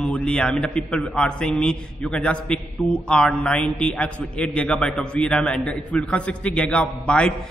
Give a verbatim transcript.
smoothly. I mean, the people are saying me you can just pick two R ninety X with eight gigabyte of V RAM and it will become sixty gigabyte